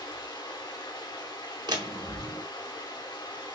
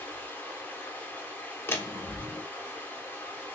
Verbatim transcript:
(no speech)